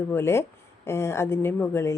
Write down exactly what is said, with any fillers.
അതുപോലെ അതിൻ്റെ മുകളിൽ